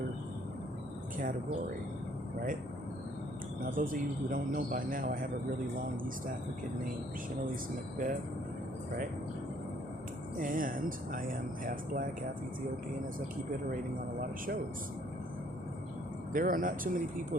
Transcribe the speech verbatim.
category, right? Now, those of you who don't know by now, I have a really long East African name, Shinalisa McBeth, right? And I am half black, half Ethiopian, as I keep iterating on a lot of shows. There are not too many people